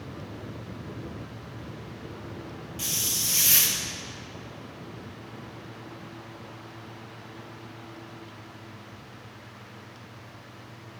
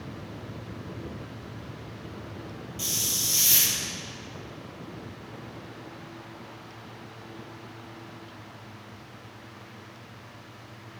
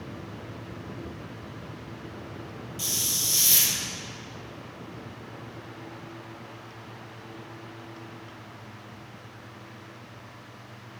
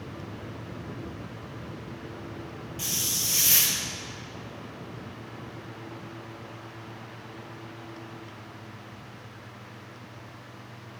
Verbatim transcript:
(no speech)